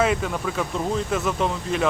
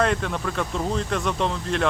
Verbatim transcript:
Наприклад, торгуєте з автомобіля,